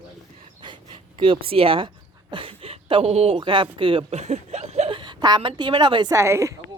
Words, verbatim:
เกือบเสียเต้าหู้ครับเกือบถามมันทีไม่เอาไปใส่